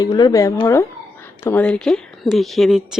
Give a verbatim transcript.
এগুলোর ব্যবহারও তোমাদেরকে দেখিয়ে দিচ্ছি।